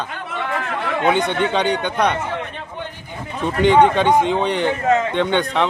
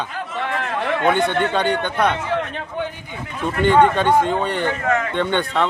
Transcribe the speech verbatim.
police અધિકારી તથા ચૂંટણી અધિકારી શ્રીઓએ તેમને